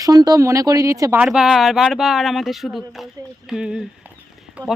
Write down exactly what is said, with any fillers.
বসন্ত মনে করিয়ে দিচ্ছে বারবার বারবার আমাদের শুধু হুম